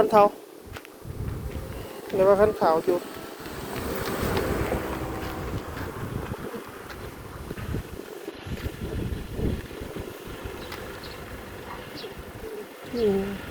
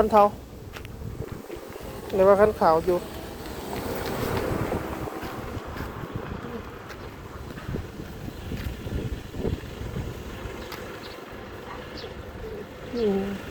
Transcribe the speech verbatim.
คันเทาหรือว่าคันขาวอยู่